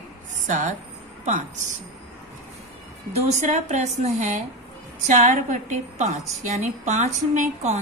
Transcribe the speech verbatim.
सात पांच। दूसरा प्रश्न है चार बटे पांच यानी पांच में कौन